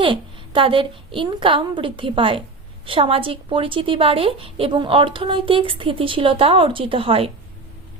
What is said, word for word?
তাদের ইনকাম বৃদ্ধি পায়, সামাজিক পরিচিতি বাড়ে এবং অর্থনৈতিক স্থিতিশীলতা অর্জিত হয়।